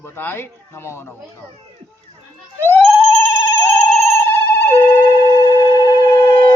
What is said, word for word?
बताई नमो नमो नमो।